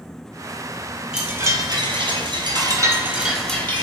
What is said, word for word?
(no speech)